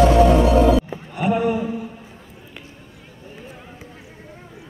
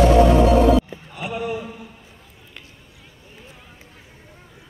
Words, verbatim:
আবারও